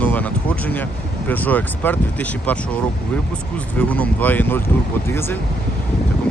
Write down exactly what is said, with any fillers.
Нове надходження Peugeot Expert дві тисячі першого року випуску з двигуном два і нуль турбодизель.